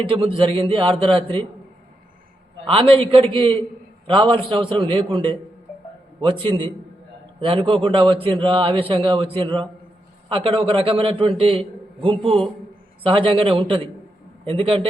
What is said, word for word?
ఇంటి ముందు జరిగింది అర్ధరాత్రి. ఆమె ఇక్కడికి రావాల్సిన అవసరం లేకుండే వచ్చింది. అది అనుకోకుండా వచ్చిండ్రా, ఆవేశంగా వచ్చిండ్రా. అక్కడ ఒక రకమైనటువంటి గుంపు సహజంగానే ఉంటుంది. ఎందుకంటే